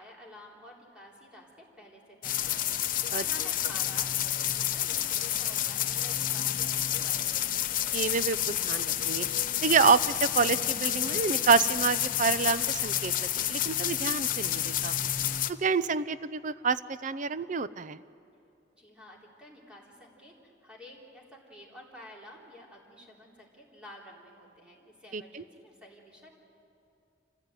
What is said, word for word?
Alarm और निकासी रास्ते पहले से ये मैं बिल्कुल ध्यान रखूँगी। देखिए ऑफिस या कॉलेज की बिल्डिंग में निकासी मार्ग या फायर अलार्म के संकेत लगे, लेकिन कभी ध्यान से नहीं देखा। तो क्या इन संकेतों की कोई खास पहचान या रंग भी होता है? जी हाँ, अधिकतर निकासी संकेत हरे या सफेद और फायर अलार्म या अग्निशमन संकेत लाल रंग में होते हैं। इससे ठीक है। इमरजेंसी में सही दिशा